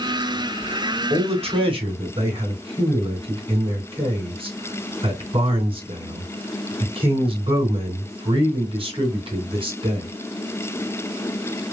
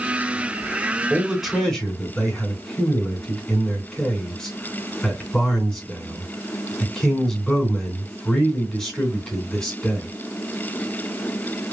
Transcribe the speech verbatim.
All the treasure that they had accumulated in their caves at Barnsdale, the king's bowmen freely distributed this day.